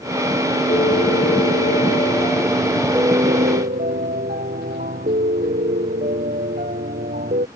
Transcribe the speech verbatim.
(no speech)